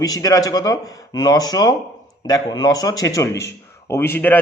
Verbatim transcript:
ওবিসিদের আছে কত নশো দেখো নশো ছেচল্লিশ ওবিসিদের